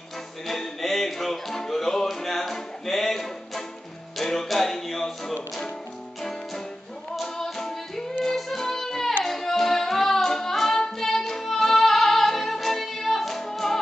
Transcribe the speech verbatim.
En el negro llorona, negro pero cariñoso. Vos me dices negro, negro